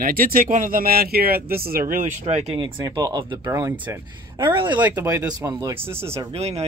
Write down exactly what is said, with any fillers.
And I did take one of them out here. This is a really striking example of the Burlington. I really like the way this one looks. This is a really nice